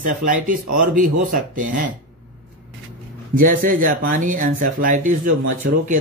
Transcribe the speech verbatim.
encephalitis और भी हो सकते हैं, जैसे जापानी एन्सेफेलाइटिस जो मच्छरों के